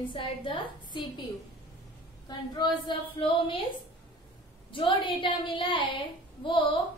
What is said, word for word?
inside the C P U. Controls the flow means जो data मिला है वो